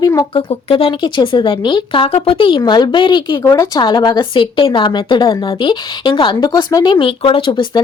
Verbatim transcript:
ఈ మొక్కకు ఒక్కదానికి చేసేదాన్ని, కాకపోతే ఈ మల్బెర్రీకి కూడా చాలా బాగా సెట్ అయింది ఆ మెథడ్ అన్నది. ఇంకా అందుకోసమే మీకు కూడా చూపిస్తాను.